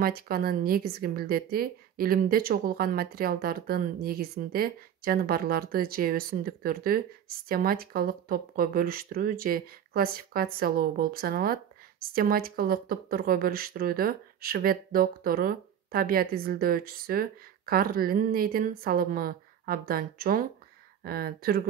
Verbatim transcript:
Математиканын негизги милдети илимде чогулган материалдардын негизинде жаныбарларды же өсүмдүктөрдү систематикалык топко бөлүштүрүү же классификациялоо болуп саналат. Систематикалык топторго бөлүштүрүүдө швед доктору, табият изилдөөчүсү Карл Линнейдин салымы абдан чоң. Түргү